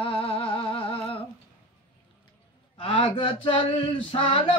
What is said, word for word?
आग चल साल